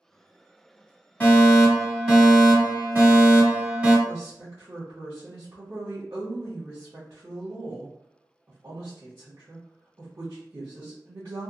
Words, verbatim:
Respect for a person is properly only respect for the law of honesty, et cetera, of which he gives us an example.